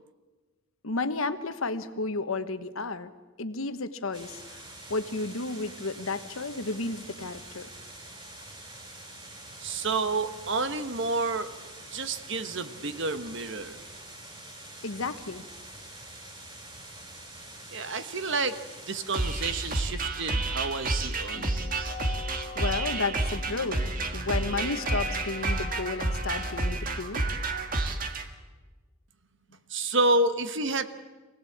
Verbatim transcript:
Money amplifies who you already are. It gives a choice. What you do with, with that choice reveals the character. So, earning more just gives a bigger mirror. Exactly. Yeah, I feel like this conversation shifted how I see earning. Well, that's the growth. When money stops being the goal and starts being the tool. So, if we had